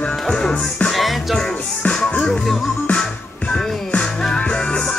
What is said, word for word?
점프 앤 점프 이렇게요. 음.